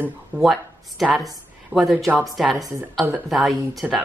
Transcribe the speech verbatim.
and what status, whether job status is of value to them.